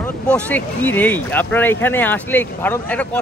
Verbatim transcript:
ভারতবর্ষে কি নেই? আপনারা এখানে আসলে ভারত একটা